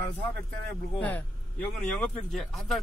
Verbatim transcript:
사백 대내 불고 네. 여기는 영업평지 한 달